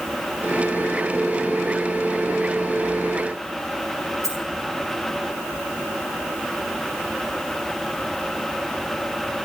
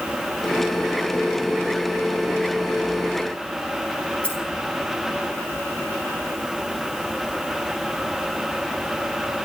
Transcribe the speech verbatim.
(no speech)